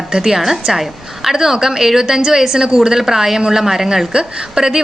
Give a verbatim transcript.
പദ്ധതിയാണ് ചായം. അടുത്ത നോക്കാം, എഴുപത്തഞ്ച് വയസ്സിന് കൂടുതൽ പ്രായമുള്ള മരങ്ങൾക്ക് പ്രതി